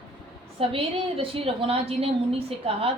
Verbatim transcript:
सवेरे ऋषि रघुनाथ जी ने मुनि से कहा,